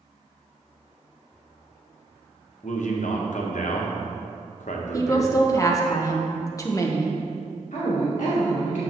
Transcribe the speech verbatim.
cried the People bear. still pass by him, too many. How would ever you get